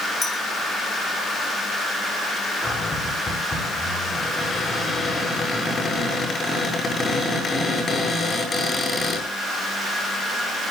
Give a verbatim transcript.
(no speech)